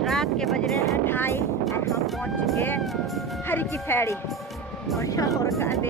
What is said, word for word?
रात के बज रहे हैं ढाई और हम पहुंच चुके हैं हरी की फैड़ी और शहर का